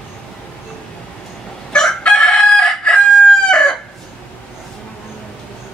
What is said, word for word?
(no speech)